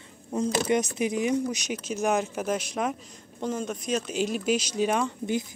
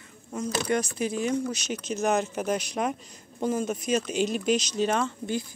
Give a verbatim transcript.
Onu da göstereyim. Bu şekilde arkadaşlar. Bunun da fiyatı elli beş lira bir